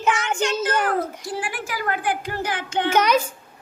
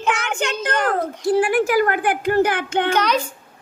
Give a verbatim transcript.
కింద నుంచి పడితే ఎట్లుంటే అట్లా.